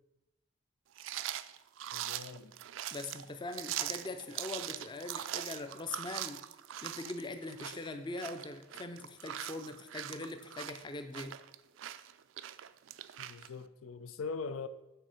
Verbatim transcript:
بس انت فاهم الحاجات ديت في الاول بتبقى محتاجه راس مال ان انت تجيب العده اللي هتشتغل بيها، وانت فاهم انت بتحتاج فرن، بتحتاج جريل، بتحتاج الحاجات دي. بالظبط. بس انا بقى